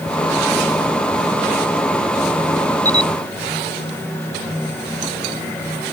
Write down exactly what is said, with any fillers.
(no speech)